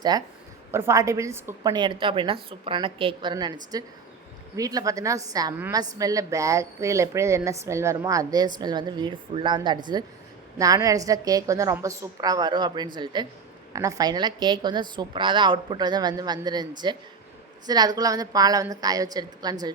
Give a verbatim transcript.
வச்சுட்டேன். ஒரு forty minutes cook பண்ணி எடுத்தோம் அப்படின்னா சூப்பரான கேக் வரும்னு நினச்சிட்டு வீட்டில் பார்த்தீங்கன்னா செம்ம ஸ்மெல்லு. பேக்கரியில் எப்படி என்ன ஸ்மெல் வருமோ அதே ஸ்மெல் வந்து வீடு ஃபுல்லாக வந்து அடிச்சிது. நானும் நினச்சிட்டேன் கேக் வந்து ரொம்ப சூப்பராக வரும் அப்படின்னு சொல்லிட்டு. ஆனால் ஃபைனலாக கேக் வந்து சூப்பராக தான் அவுட்புட் வந்து வந்து வந்துருந்துச்சு. சரி அதுக்குள்ளே வந்து பாலை வந்து காய வச்சு எடுத்துக்கலான்னு சொல்லிட்டு